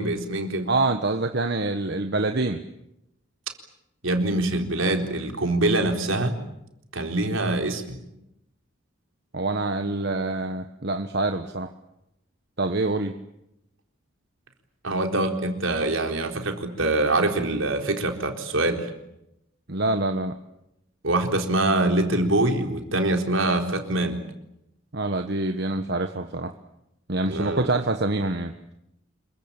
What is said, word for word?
باسمين كده. اه انت قصدك يعني البلدين. يا ابني مش البلاد، القنبلة نفسها كان ليها اسم. هو انا ال... لا مش عارف بصراحة. طب ايه قولي. هو انت انت يعني انا فاكرك كنت عارف الفكرة بتاعت السؤال. لا لا لا. واحدة اسمها ليتل بوي والتانية اسمها فات مان. اه لا دي دي انا مش عارفها بصراحة، يعني مش ما كنتش لا عارف اساميهم يعني.